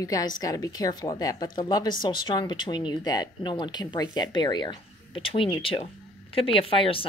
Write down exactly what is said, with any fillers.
You guys got to be careful of that. But the love is so strong between you that no one can break that barrier between you two. Could be a fire sign.